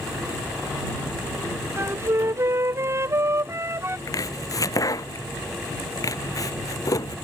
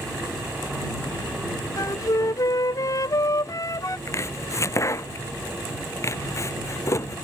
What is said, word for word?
(no speech)